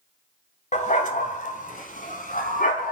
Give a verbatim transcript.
(no speech)